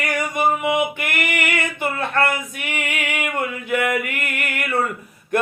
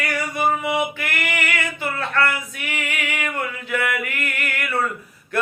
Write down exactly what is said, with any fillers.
المقيت الحسيب الجليل